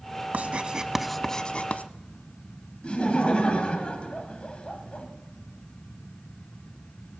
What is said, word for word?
(no speech)